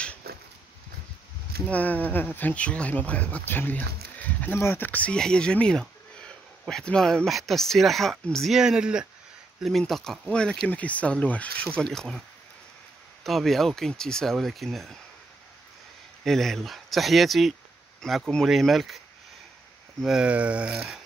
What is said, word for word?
ما فهمتش والله، ما بغيت تفهم ليا. حنا مناطق سياحيه جميله، واحد محطه استراحه مزيانه للمنطقه، ولكن ما كيستغلوهاش. شوف الاخوان، طبيعه وكاين اتساع، ولكن لا اله الا الله. تحياتي معكم مولاي مالك.